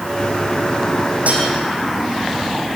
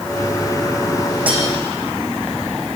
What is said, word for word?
(no speech)